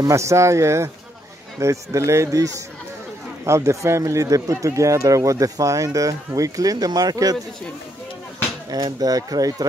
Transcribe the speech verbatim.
Masaya, that's the ladies of the family. They put together what they find uh, weekly in the market and uh, create